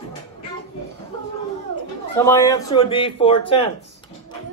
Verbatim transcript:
So my answer would be four tenths.